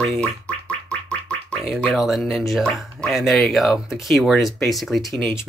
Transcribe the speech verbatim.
You'll get all the ninja. And there you go. The keyword is basically teenage